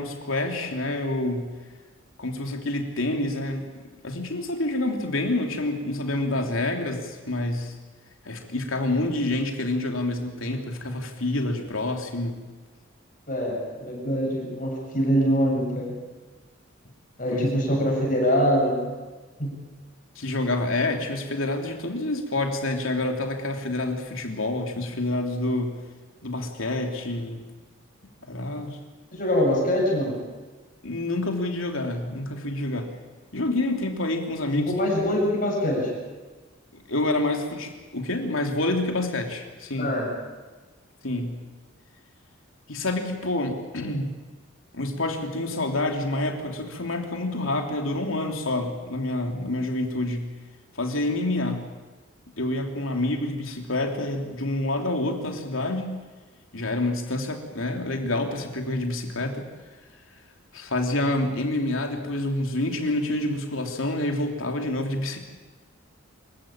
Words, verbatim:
squash, né, ou como se fosse aquele tênis, né? A gente não sabia jogar muito bem, não, tinha, não sabíamos das regras, mas e ficava um monte de gente querendo jogar ao mesmo tempo, e ficava fila de próximo. É, verdade, uma fila enorme, cara. Aí tinha o pessoal federado. Que jogava, é, tinha os federados de todos os esportes, né? Tinha a garotada que era federada do futebol, tinha os federados do, do basquete. Era... Você jogava basquete, não? Nunca fui de jogar, nunca fui de jogar. Joguei um tempo aí com os amigos. Ou mais vôlei do que basquete? Eu era mais... O quê? Mais vôlei do que basquete, sim. Ah. Sim. E sabe que, pô, um esporte que eu tenho saudade de uma época, só que foi uma época muito rápida, durou um ano só na minha, na minha juventude. Fazia M M A. Eu ia com um amigo de bicicleta de um lado ao outro da cidade. Já era uma distância, né, legal para se percorrer de bicicleta. Fazia M M A, depois uns vinte minutinhos de musculação e aí voltava de novo de bicicleta.